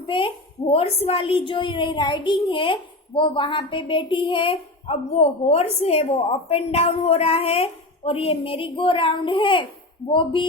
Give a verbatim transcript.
पे हॉर्स वाली जो राइडिंग है वो वहाँ पे बैठी है। अब वो हॉर्स है वो अप एंड डाउन हो रहा है और ये मेरी गो राउंड है वो भी